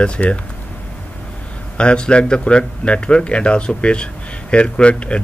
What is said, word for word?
Here I have select the correct network and also paste here correct